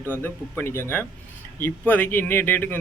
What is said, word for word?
வந்து புக் பண்ணிக்கோங்க. இப்போதைக்கு இன்னைய டேட்டுக்கு